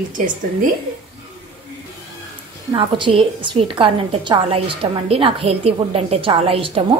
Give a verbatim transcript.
చేస్తుంది. నాకు sweet corn అంటే చాలా ఇష్టం అండి. నాకు హెల్తీ ఫుడ్ అంటే చాలా ఇష్టము.